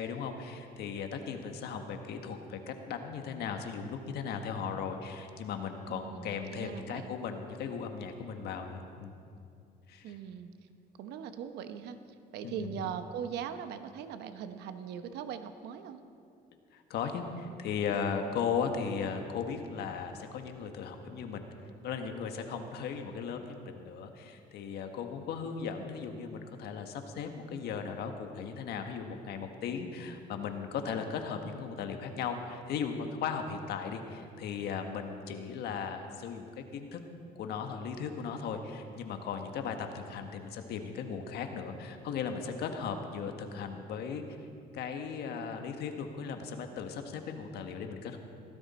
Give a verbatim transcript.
đúng không? Thì tất nhiên mình sẽ học về kỹ thuật, về cách đánh như thế nào, sử dụng nút như thế nào theo họ rồi, nhưng mà mình còn kèm thêm những cái của mình, những cái gu âm nhạc của mình vào. Ừm, cũng rất là thú vị ha. Vậy thì Ừm. nhờ cô giáo đó bạn có thấy là bạn hình thành nhiều cái thói quen học mới hông? Có chứ, thì, ờ, cô á thì, ờ, cô biết là sẽ có những người tự học giống như mình, đó là những người sẽ không tới một cái lớp nhất định nữa. Thì, ờ, cô cũng có hướng dẫn, thí dụ như mình có thể là sắp xếp một cái giờ nào đó cụ thể như thế nào, ví dụ một ngày một tiếng, và mình có thể là kết hợp những cái nguồn tài liệu khác nhau. Thí dụ mà cái khóa học hiện tại đi, thì, à, mình chỉ là sử dụng cái kiến thức của nó thôi, lý thuyết của nó thôi, nhưng mà còn những cái bài tập thực hành thì mình sẽ tìm những cái nguồn khác nữa. Có nghĩa là mình sẽ kết hợp giữa thực hành với cái, a, lý thuyết luôn, có nghĩa là mình sẽ phải tự sắp xếp cái nguồn tài liệu để mình kết